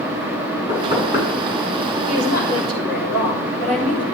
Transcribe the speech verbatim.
He was not going to very wrong, but I knew